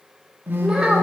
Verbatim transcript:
Now